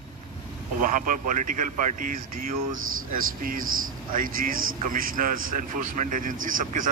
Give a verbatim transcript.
वहाँ पर political parties, डीओज, SPs, IGs, commissioners, enforcement agency सबके साथ